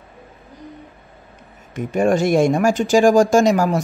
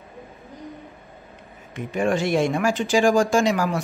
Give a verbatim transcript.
Ok, pero sigue ahí. Nomás chuchero botones, mamón.